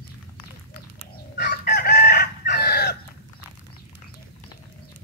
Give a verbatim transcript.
(no speech)